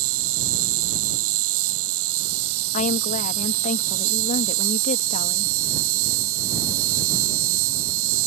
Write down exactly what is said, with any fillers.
I am glad and thankful that you learned it when you did, Dolly.